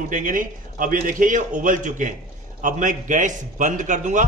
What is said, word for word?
टूटेंगे नहीं। अब ये देखिए ये उबल चुके हैं। अब मैं गैस बंद कर दूंगा